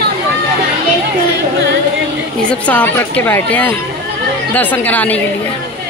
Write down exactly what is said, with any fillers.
ये सब सांप रख के बैठे हैं दर्शन कराने के लिए।